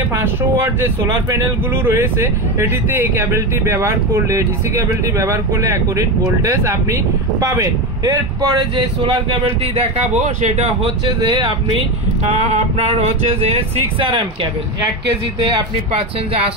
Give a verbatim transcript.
পাঁচশো ওয়াট যে সোলার প্যানেলগুলো রয়েছে এটিতে এই কেবলটি ব্যবহার করলে ডিসি কেবলটি ব্যবহার করলে অ্যাকুরেট ভোল্টেজ আপনি পাবেন। এরপরে যে সোলার কেবলটি দেখাবো সেটা হচ্ছে যে আপনি আপনার হচ্ছে যে সিক্স আর এম কেবল এক কেজিতে আপনি পাচ্ছেন যে